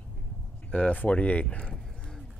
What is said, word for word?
Uh, forty-eight.